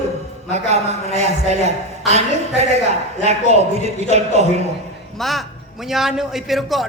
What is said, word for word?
magkamanayas kalian. Anong talaga lako, bicontohin mo? Ma, munyano, ay pero ko,